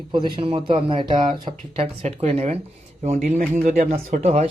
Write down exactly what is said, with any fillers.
Position মতো আপনার এটা সব ঠিকঠাক সেট করে নেবেন। এবং ড্রিল মেশিন যদি আপনার ছোট হয়